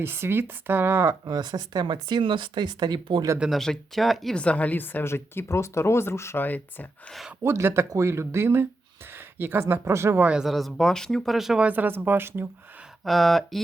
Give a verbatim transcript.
Світ, стара система цінностей, старі погляди на життя і взагалі все в житті просто розрушається. От для такої людини, яка проживає зараз башню, переживає зараз башню, і